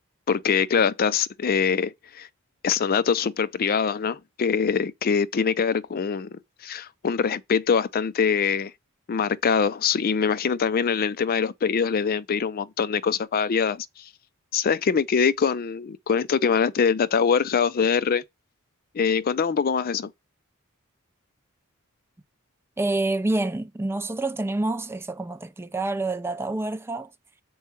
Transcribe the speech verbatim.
porque claro, estás, eh, son datos súper privados, ¿no? Que, que tiene que haber un, un respeto bastante marcado. Y me imagino también en el tema de los pedidos les deben pedir un montón de cosas variadas. ¿Sabes qué? Me quedé con, con esto que me hablaste del Data Warehouse de R. Eh, contame un poco más de eso. Eh, bien, nosotros tenemos eso, como te explicaba, lo del Data Warehouse.